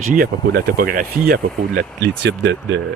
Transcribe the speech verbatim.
à propos de la topographie, à propos de la, les types de, de